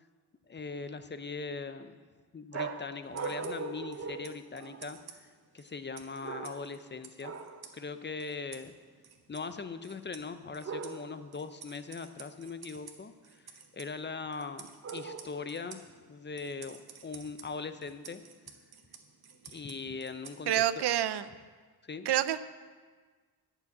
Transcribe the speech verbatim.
eh, la serie británica, o en realidad es una miniserie británica que se llama Adolescencia. Creo que no hace mucho que estrenó, ahora hace como unos dos meses atrás, si no me equivoco. Era la historia de un adolescente y en un contexto... Creo que... ¿Sí? Creo que...